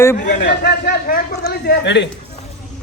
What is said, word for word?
ready